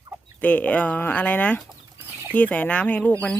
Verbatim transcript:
เตะเอ่ออะไรนะที่ใส่น้ำให้ลูกมัน